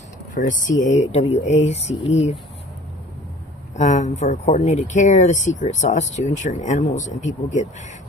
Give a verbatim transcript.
for the C A W A C E. Um, for coordinated care, the secret sauce to ensuring animals and people get